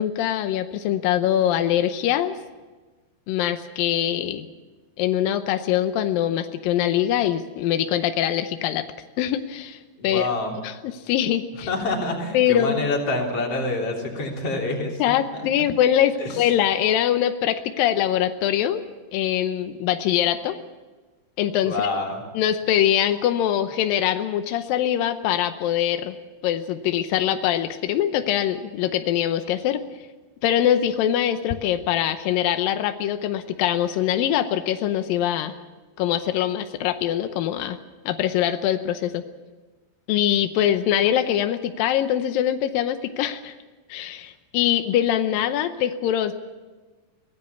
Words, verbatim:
Nunca había presentado alergias más que en una ocasión cuando mastiqué una liga y me di cuenta que era alérgica al látex. Pero Wow. sí, Qué pero manera tan rara de darse cuenta de eso. ya sí, fue en la escuela, era una práctica de laboratorio en bachillerato. Entonces Wow. nos pedían como generar mucha saliva para poder pues utilizarla para el experimento, que era lo que teníamos que hacer. Pero nos dijo el maestro que para generarla rápido que masticáramos una liga, porque eso nos iba a, como a hacerlo más rápido, ¿no? Como a apresurar todo el proceso. Y pues nadie la quería masticar, entonces yo la empecé a masticar. Y de la nada, te juro,